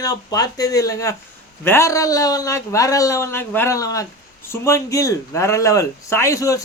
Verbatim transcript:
நான் பார்த்ததே இல்லைங்க. வேற லெவல்னாக் வேற லெவல்னாக் வேற லெவல்னாக் சுமன் கில் வேற லெவல், சாய் சுதர்ஷன்